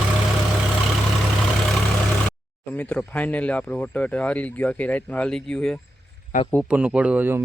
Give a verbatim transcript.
તો મિત્રો ફાઇનલી આપણે રોટાવેટર હાલી ગયું, આખી રાતમાં હાલી ગયું છે. આખું ઉપરનું પડવું જો